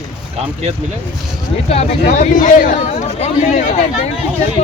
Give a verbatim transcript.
काम किया मिले